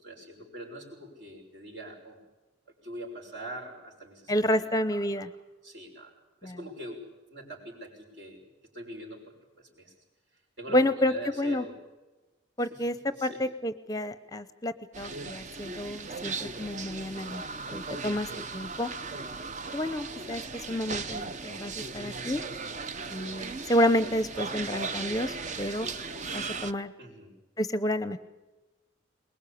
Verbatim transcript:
estoy haciendo, pero no es como que te diga: "No, aquí voy a pasar hasta mis El sesenta resto de mi años". vida. Sí, no, no, es Claro. como que una etapita aquí que que estoy viviendo porque, pues, me es tengo la Bueno, pero oportunidad de qué bueno, hacerlo. porque esta parte Sí. que que ha has platicado que ha sido siempre como muy analítico y te tomas tu tiempo, y bueno, pues ya este es un momento en el que vas a estar aquí y seguramente después vendrán cambios, pero vas a tomar, Ujú. estoy segura, la mejor